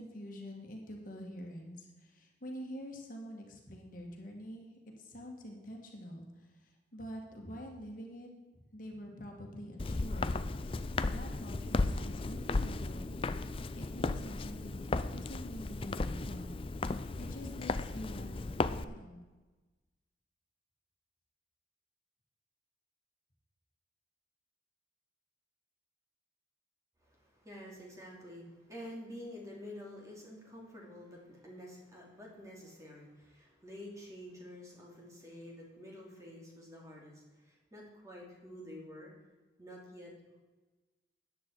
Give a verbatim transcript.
confusion into coherence. When you hear someone explain their journey, it sounds intentional, but while living it, they were probably unsure. That openness is really good. It makes empathy. It doesn't mean you understand. It just makes you understand. Yes, exactly. And being in the middle is uncomfortable but, unnecess- uh, but necessary. Late changers often say that middle phase was the hardest. Not quite who they were, not yet